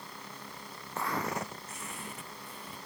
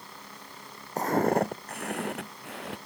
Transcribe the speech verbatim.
(no speech)